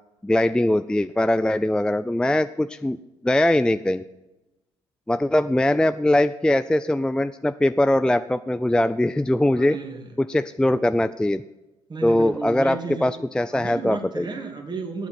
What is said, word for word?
Gliding होती है, paragliding वगैरह, तो मैं कुछ गया ही नहीं कहीं। मतलब मैंने अपनी लाइफ के ऐसे ऐसे मोमेंट्स ना पेपर और लैपटॉप में गुजार दिए जो मुझे बिल्कुल कुछ एक्सप्लोर करना चाहिए। नहीं तो बिल्कुल, अगर ये आपके चीज़ें पास कुछ ऐसा है तो आप बात है, बताइए। अभी उम्र